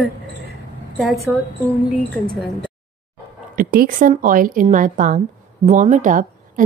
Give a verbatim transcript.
That's our only concern. Take some oil in my palm, warm it up,